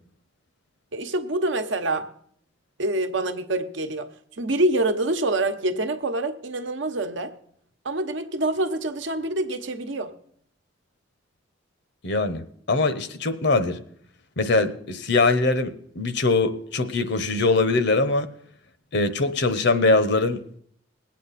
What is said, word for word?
İşte bu da mesela e, bana bir garip geliyor. Çünkü biri yaratılış olarak, yetenek olarak inanılmaz önde. Ama demek ki daha fazla çalışan biri de geçebiliyor. Yani ama işte çok nadir. Mesela siyahilerin birçoğu çok iyi koşucu olabilirler ama e, çok çalışan beyazların